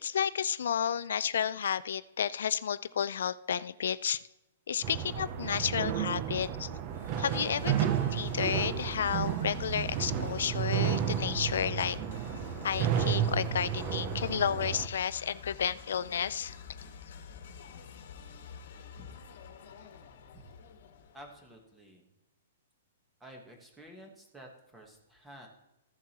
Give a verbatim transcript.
It's like a small natural habit that has multiple health benefits. Speaking of natural habits, have you ever considered how regular exposure to nature, like hiking or gardening, can lower stress and prevent illness? Absolutely. I've experienced that firsthand.